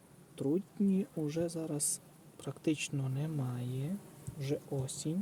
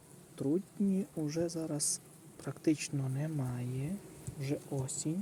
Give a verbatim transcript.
Трутні вже зараз практично немає, вже осінь.